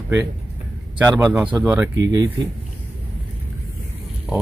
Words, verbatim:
पे चार बदमाशों द्वारा की गई थी।